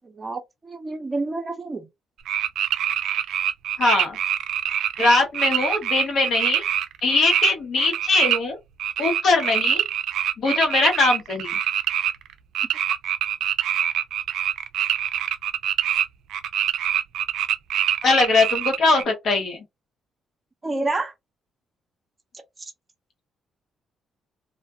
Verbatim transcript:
रात में हूँ दिन में नहीं। हाँ, रात में हूँ दिन में नहीं, दिए के नीचे हूँ ऊपर नहीं, बूझो मेरा नाम सही। क्या लग रहा है तुमको, क्या हो सकता है ये? अंधेरा।